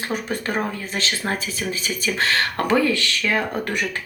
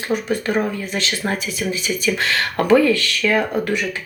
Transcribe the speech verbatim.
служби здоров'я за шістнадцять сімдесят сім, або є ще дуже такі